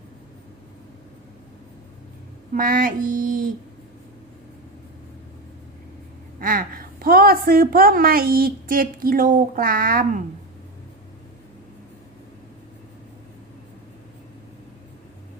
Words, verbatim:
มาอีกอ่ะพ่อซื้อเพิ่มมาอีกเจ็ดกิโลกรัม